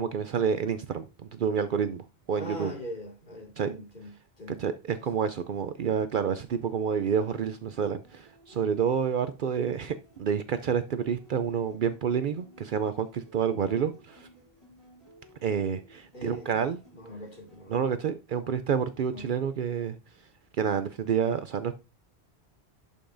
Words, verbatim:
Como que me sale en Instagram, ponte tú mi algoritmo, o en Ah, YouTube, ya, ya. Ah, ¿cachai? entiendo, entiendo, entiendo. ¿Cachai? Es como eso, como, ya, claro, ese tipo como de videos o reels me salen. Sobre todo veo harto de, de cachar a este periodista, uno bien polémico, que se llama Juan Cristóbal Guarrilo. Eh, Tiene un Eh, canal, no, no caché, pero ¿no lo cachai? Es un periodista deportivo chileno que, que nada, en definitiva, o sea, no es